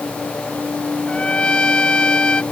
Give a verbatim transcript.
(no speech)